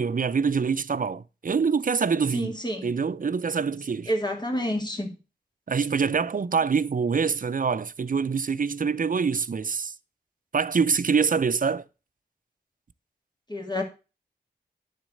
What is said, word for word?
minha vida de leite tá mal. Ele não quer saber do Sim, vinho, sim. entendeu? Ele não quer saber do queijo. Exatamente. A gente pode até apontar ali como um extra, né? Olha, fica de olho nisso aí que a gente também pegou isso, mas tá aqui o que você queria saber, sabe? Exa-